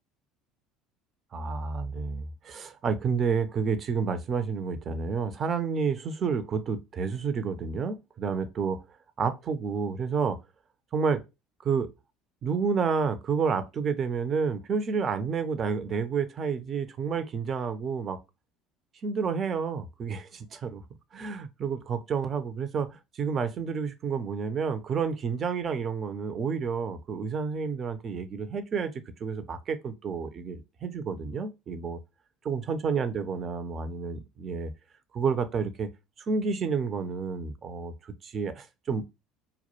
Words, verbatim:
아 네. 아니 근데 그게 지금 말씀하시는 거 있잖아요. 사랑니 수술 그것도 대수술이거든요. 그다음에 또 아프고 그래서 정말 그 누구나 그걸 앞두게 되면은 표시를 안 내고 나 내고의 차이지 정말 긴장하고 막 힘들어해요. 그게 진짜로. 그리고 걱정을 하고 그래서 지금 말씀드리고 싶은 건 뭐냐면 그런 긴장이랑 이런 거는 오히려 그 의사 선생님들한테 얘기를 해 줘야지 그쪽에서 맞게끔 또 이게 해 주거든요. 이 뭐 쪼금 천천히 한다거나 뭐 아니면 예 그걸 갖다 이렇게 숨기시는 거는 어 좋지 좀